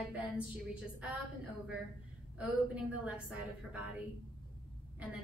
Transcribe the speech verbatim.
Head bends, she reaches up and over, opening the left side of her body. And then